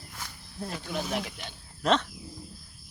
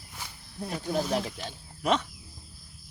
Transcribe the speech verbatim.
Tulad dagat yan. Na?